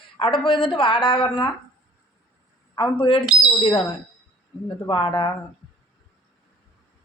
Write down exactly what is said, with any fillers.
അവിടെ പോയി എന്നിട്ട് വാടാ പറഞ്ഞാൽ അവൻ പേടിച്ചിട്ട് ഓടിയതാണ്. എന്നിട്ട് വാടാ